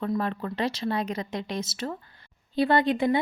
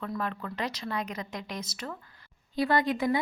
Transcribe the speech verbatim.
ಮಾಡಿಕೊಂಡ್ರೆ ಚೆನ್ನಾಗಿರುತ್ತೆ ಟೇಸ್ಟು. ಇವಾಗ ಇದನ್ನು